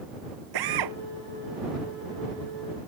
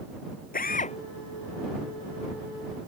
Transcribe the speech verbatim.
(no speech)